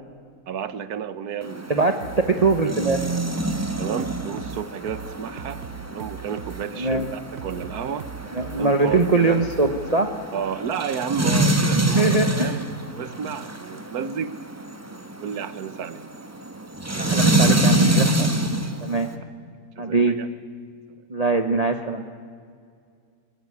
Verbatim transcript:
ابعت لك انا اغنيه ابعت بيتهوفن كمان. تمام، تقوم الصبح كده تسمعها، تقوم وتعمل كوبايه الشاي تمام. بتاعتك ولا القهوه. مرتين كل يوم الصبح صح؟ اه لا يا عم كده واسمع مزج. قول لي احلى مسا عليك. احنا مش عارف نعمل كده. تمام شوف زي حبيبي. حاجه لا يا ابني انا عايز كمان.